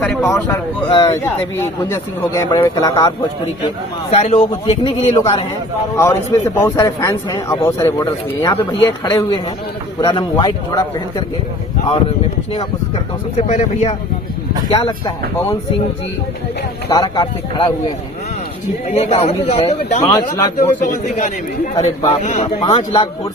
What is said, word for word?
सारे power star जितने भी गुंजन सिंह हो गए, बड़े बड़े कलाकार भोजपुरी के, सारे लोगों को देखने के लिए लोग आ रहे हैं और इसमें से बहुत सारे फैंस हैं और बहुत सारे वोटर्स भी हैं। यहाँ पे भैया खड़े हुए हैं पूरा एकदम व्हाइट जोड़ा पहन करके और मैं पूछने का कोशिश करता हूँ। सबसे पहले भैया क्या लगता है, पवन सिंह जी ताराकाट से खड़ा हुए हैं, जीतने का उम्मीद है? पाँच लाख वोट से। अरे बाप रे, पाँच लाख वोट